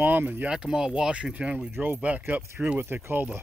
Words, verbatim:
Mom in Yakima, Washington. We drove back up through what they call the